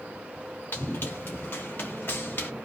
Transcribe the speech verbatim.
(no speech)